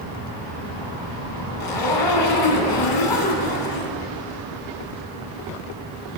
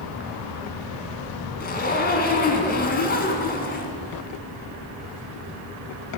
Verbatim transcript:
(no speech)